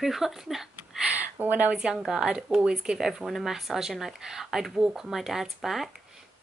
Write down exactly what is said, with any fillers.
everyone. When I was younger, I'd always give everyone a massage, and like I'd walk on my dad's back,